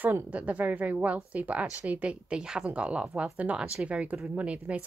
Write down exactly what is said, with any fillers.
front that they're very, very wealthy, but actually they, they haven't got a lot of wealth. They're not actually very good with money. They've made